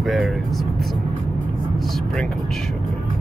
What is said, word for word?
berries with some sprinkled sugar.